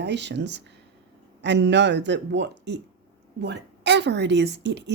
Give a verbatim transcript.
and know that what it, whatever it is, it